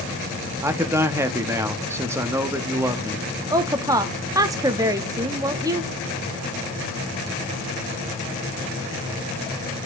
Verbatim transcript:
I could die happy now, since I know that you love me. Oh, Papa, ask her very soon, won't you?